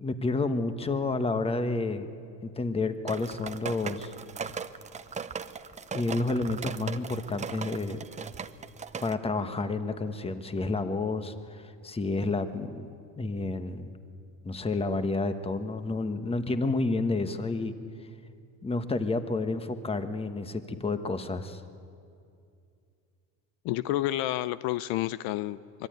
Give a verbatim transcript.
Me pierdo mucho a la hora de entender cuáles son los, eh, los elementos más importantes de- para trabajar en la canción. Si es la voz, si es la, eh, no sé, la variedad de tonos. No, no entiendo muy bien de eso y me gustaría poder enfocarme en ese tipo de cosas. Yo creo que la, la producción musical